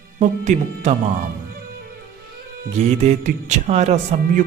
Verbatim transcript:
മുക്തിമുക്തമാം ഗീതേത്യുച്ഛാര സംയുക്ത